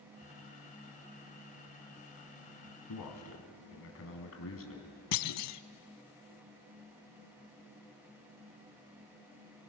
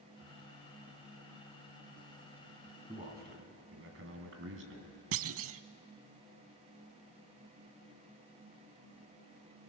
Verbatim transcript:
Too often, in economic reasoning,